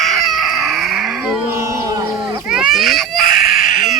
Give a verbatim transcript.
Oh,